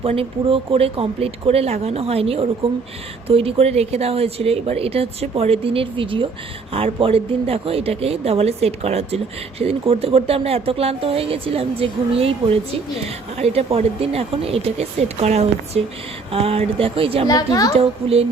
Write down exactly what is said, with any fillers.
মানে পুরো করে কমপ্লিট করে লাগানো হয়নি, ওরকম তৈরি করে রেখে দেওয়া হয়েছিল। এবার এটা হচ্ছে পরের দিনের ভিডিও, আর পরের দিন দেখো এটাকে দেওয়ালে সেট করা হচ্ছিলো। সেদিন করতে করতে আমরা এত ক্লান্ত হয়ে গেছিলাম যে ঘুমিয়েই পড়েছি, আর এটা পরের দিন এখন এটাকে সেট করা হচ্ছে। আর দেখো এই যে আমরা টিভিটাও খুলে